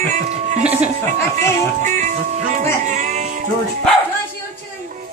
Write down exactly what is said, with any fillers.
Okay. George.